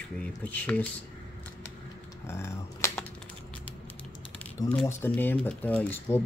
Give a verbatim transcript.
We purchased. Uh, don't know what's the name, but uh, it's Boba